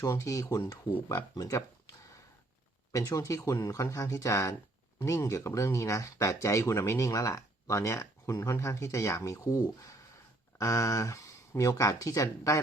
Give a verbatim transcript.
ช่วงที่คุณถูกแบบเหมือนกับเป็นช่วงที่คุณค่อนข้างที่จะนิ่งเกี่ยวกับเรื่องนี้นะแต่ใจคุณไม่นิ่งแล้วล่ะตอนนี้คุณค่อนข้างที่จะอยากมีคู่อ่ามีโอกาสที่จะได้